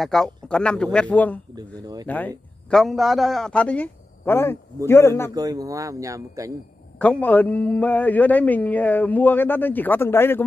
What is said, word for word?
cậu có năm mươi mét vuông. Đừng có nói đấy. Không đó, đó thật đấy chứ. Có đấy. Chưa được năm. Cây một hoa một nhà một cánh. Không ở dưới đấy mình mua cái đất chỉ có từng đấy thôi.